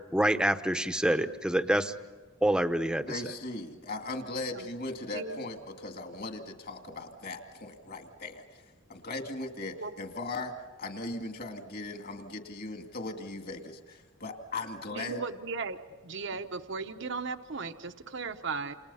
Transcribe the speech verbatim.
right after she said it, because that's all I really had to say. See, I'm glad you went to that point because I wanted to talk about that point right there. I'm glad you went there. And Var, I know you've been trying to get in. I'm going to get to you and throw it to you, Vegas. But I'm glad. What, G A, G A, before you get on that point, just to clarify,